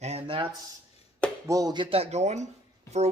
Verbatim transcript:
And that's, we'll get that going.